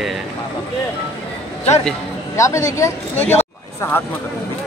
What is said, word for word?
यहाँ पे देखिए, देखिए हाथ मत